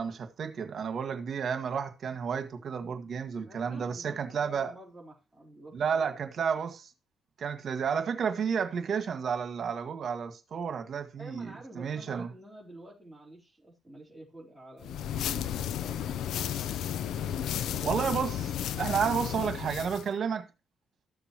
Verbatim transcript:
انا مش هفتكر، انا بقول لك دي ايام الواحد كان هوايته كده البورد جيمز والكلام ده، بس هي كانت لعبه. مره مع لا لا كانت لعبه، بص كانت لذيذه على فكره. في ابلكيشنز على ال- على جوجل على ستور هتلاقي ايوه ما انا فيه عارف، بس انا بقول لك استيميشن. ان انا دلوقتي معليش اصلا، ماليش اي خلق على والله بص احنا، انا بص اقول لك حاجه، انا بكلمك